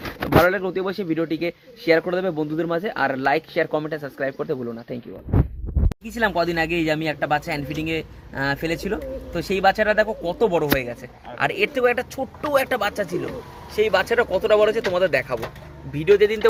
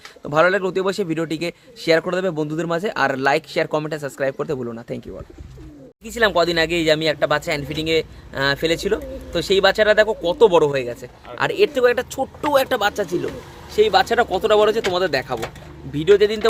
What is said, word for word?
তো ভালো লাগলে অতি অবশ্যই ভিডিওটিকে শেয়ার করে দেবে বন্ধুদের মাঝে, আর লাইক শেয়ার কমেন্ট আর সাবস্ক্রাইব করতে ভুলো না। Thank you all. দেখেছিলাম কদিন আগে যে আমি একটা বাচ্চা হ্যান্ড ফিডিংয়ে ফেলেছিল, তো সেই বাচ্চাটা দেখো কত বড় হয়ে গেছে, আর এর থেকেও একটা ছোট্ট একটা বাচ্চা ছিল, সেই বাচ্চাটা কতটা বড় হচ্ছে তোমাদের দেখাবো ভিডিও যেদিন তো